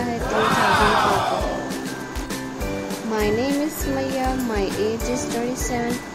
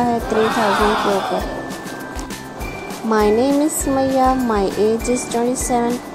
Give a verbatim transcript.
three thousand Poco. My name is Sumaya. My age is twenty-seven.